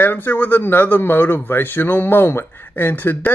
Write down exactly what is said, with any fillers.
Adams here with another motivational moment, and today